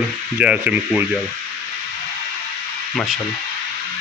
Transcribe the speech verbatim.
जय सिमकूल जल माशाल्लाह।